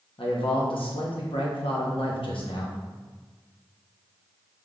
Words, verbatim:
I evolved a slightly bright thought of life just now.